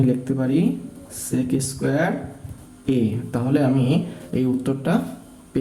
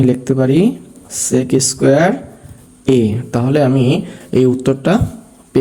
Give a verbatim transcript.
লিখতে পারি sec square a। তাহলে আমি এই উত্তরটা